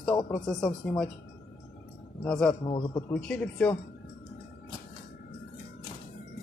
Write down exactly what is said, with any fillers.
Стал процесс сам снимать. Назад мы уже подключили все.